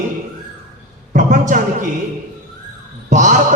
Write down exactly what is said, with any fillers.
ప్రపంచానికి భారత